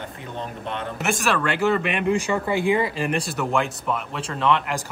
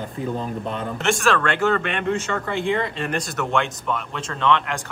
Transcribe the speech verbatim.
feet along the bottom. This is a regular bamboo shark right here, and then this is the white spot, which are not as